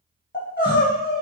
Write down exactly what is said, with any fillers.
(no speech)